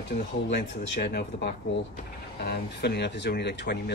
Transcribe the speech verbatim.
I've done the whole length of the shed now for the back wall. Um, funny enough, it's only like twenty mil.